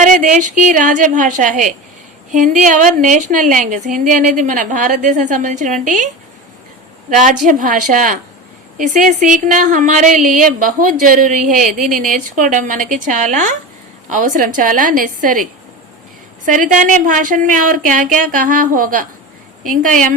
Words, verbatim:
हमारे देश की राजभाषा है Hindi our national language Hindi అనేది మన భారతదేశానికి సంబంధించినటువంటి రాజ్య భాష ఇసే సీఖనా హమారే లియే బహుత్ జరూరీ హై దీన్ని నేర్చుకోవడం మనకి చాలా అవసరం చాలా నెసెసరీ सरिता ने भाषण में और क्या क्या कहा होगा ఇంకా